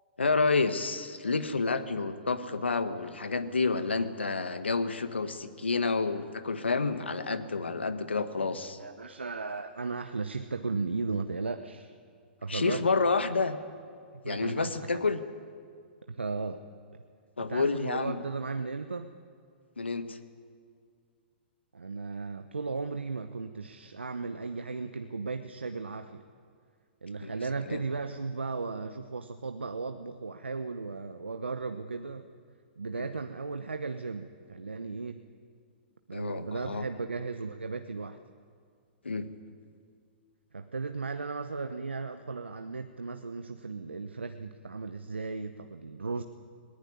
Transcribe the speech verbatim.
ايه يا ريس ليك في الاكل والطبخ بقى والحاجات دي ولا انت جو الشوكة والسكينة وتاكل فاهم على قد وعلى قد كده وخلاص. يا باشا، انا احلى شيف تاكل من ايده ما تقلقش. شيف افرجك. مرة واحدة؟ يعني مش بس بتاكل؟ اه. طب انت قول عارف لي يا الموضوع عم. ابتدى معايا من امتى؟ من امتى؟ انا طول عمري ما كنتش اعمل اي حاجه، يمكن كوبايه الشاي بالعافيه. اللي يا خلاني ابتدي سلام. بقى اشوف بقى واشوف وصفات بقى واطبخ واحاول و- واجرب وكده. بدايه اول حاجه الجيم خلاني ايه. آه، اه بدات اه. احب اجهز وجباتي لوحدي. مم. فابتدت معايا ان انا مثلا ايه ادخل على النت مثلا اشوف ال- الفراخ دي بتتعمل ازاي، طب الرز